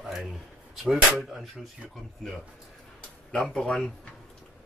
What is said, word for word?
ein zwölf Volt Anschluss. Hier kommt eine Lampe ran,